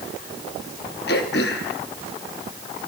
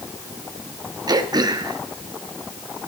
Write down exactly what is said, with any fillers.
(no speech)